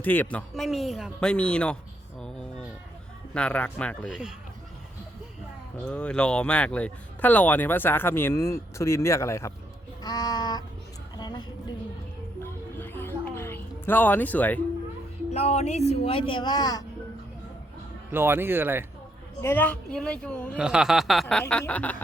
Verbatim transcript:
เทพเนาะไม่มีครับไม่มีเนาะโอ้น่ารักมากเลยเออหล่อมากเลยถ้าหล่อเนี่ยภาษาเขมรสุรินทร์เรียกอะไรครับอ่าอะไรนะดึงละออนี่สวยละออนี่สวยแต่ว่าหล่อนี่คืออะไรเดี๋ยวนะยืนในจู